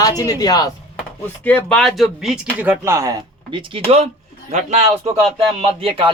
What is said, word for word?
प्राचीन इतिहास। उसके बाद जो बीच की जो घटना है, बीच की जो घटना है उसको कहते हैं मध्यकालीन।